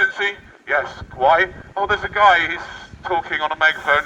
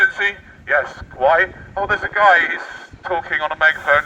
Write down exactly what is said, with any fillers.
Yes. Why? Oh, there's a guy. He's talking on a megaphone.